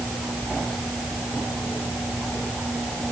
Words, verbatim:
(no speech)